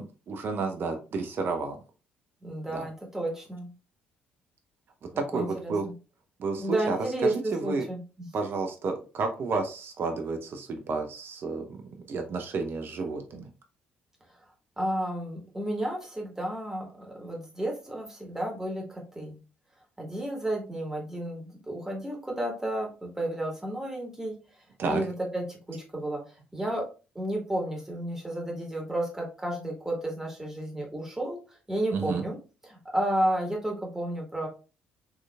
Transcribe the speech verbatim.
уже нас, да, дрессировал. Да, Да. это точно. Вот Как такой вот был интересно. был случай. Да, А интересный расскажите вы, случай. пожалуйста, как у вас складывается судьба с, м, и отношения с животными? Ам, у меня всегда, э, вот с детства всегда были коты. Один за одним. Один уходил куда-то, п появлялся новенький, и Так. вот такая текучка была. Я не помню, если вы мне сейчас зададите вопрос, как каждый кот из нашей жизни ушел, я не Мгм. помню. А, я только помню про